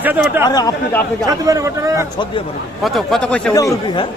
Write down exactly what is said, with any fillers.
কত কত কইছে উনি?